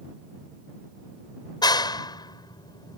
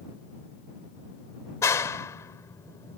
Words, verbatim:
(no speech)